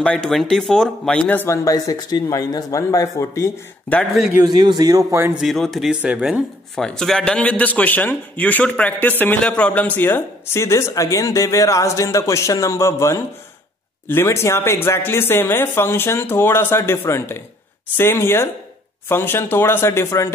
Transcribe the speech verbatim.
by twenty-four minus one by sixteen minus one by forty, that will give you zero point zero three seven five. So we are done with this question. You should practice similar problems here. See this, again they were asked in the question number one. Limits यहाँ पे exactly same है, function थोड़ा सा different है. Same here, function थोड़ा सा different है.